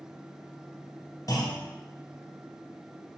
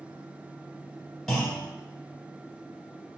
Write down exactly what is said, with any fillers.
(no speech)